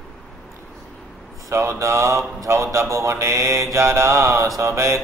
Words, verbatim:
সৌদব সৌদব বনে যারা সবে